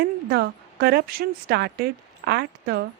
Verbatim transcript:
When the corruption started at the